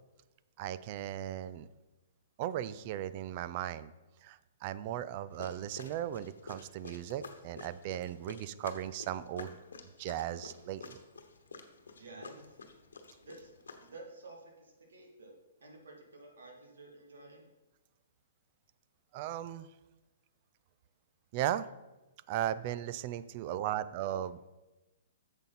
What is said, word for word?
I can already hear it in my mind. I'm more of a listener when it comes to music, and I've been rediscovering some old jazz lately. Jazz? That's that's so sophisticated. Any particular artist you're enjoying? Um, yeah, I've been listening to a lot of